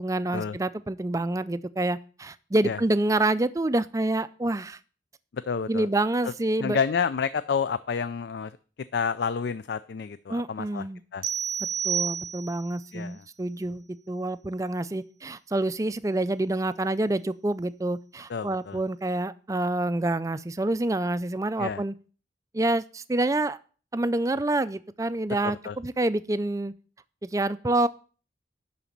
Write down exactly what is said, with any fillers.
Lingkungan orang Betul. sekitar tuh penting banget gitu, kayak jadi Iya. pendengar aja tuh udah kayak, wah Betul ini betul. banget Se sih be seenggaknya mereka tahu apa yang, eee, kita laluin saat ini gitu, apa masalah Mhm. kita. Betul betul banget sih, Iya. setuju gitu. Walaupun nggak ngasih solusi, setidaknya didengarkan aja udah cukup gitu. Betul betul. Walaupun kayak, eee, nggak ngasih solusi, nggak ngasih semangat, Iya. walaupun ya setidaknya temen denger lah gitu kan, Betul udah betul. cukup sih kayak bikin pikiran plong.